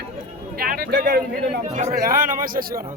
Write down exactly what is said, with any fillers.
నమస్తే శివ.